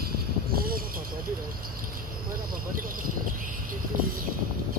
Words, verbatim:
Ini apa tadi loh? Mana apa tadi kok